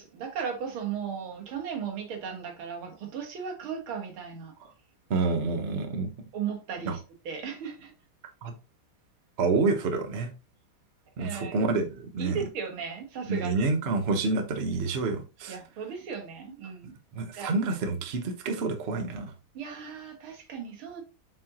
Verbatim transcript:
だからこそもう去年も見てたんだから、まあ、今年は買うかみたいなうんうんうんうん思ったりしてて、あ、買おうよ、それはね。もうそこまでいいですね、よね、さすがに。にねんかん欲しいんだったらいいでしょうよ。いや、そうですよね。うん。じゃあ、サングラスでも傷つけそうで怖いな。いやー、確かにそう